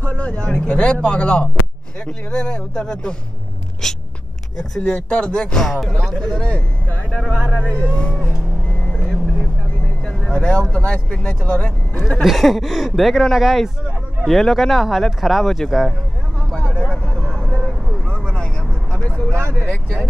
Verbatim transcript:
follow जान के रे पागला देख लियो रे रे उधर रे तू एक्सीलेटर देख रे काय डरवा रहा रे ड्रिफ्ट ड्रिफ्ट अभी नहीं चलने अरे अब तो ना स्पीड नहीं चला रे देख रहे हो ना गाइस ये लोग का ना हालत खराब हो चुका है ब्रेक चेंज